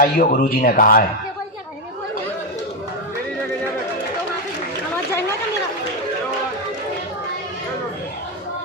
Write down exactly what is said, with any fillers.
आइयो गुरुजी ने कहा है।